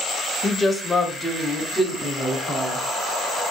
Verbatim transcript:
He just loved doing it, didn't he, little Paul?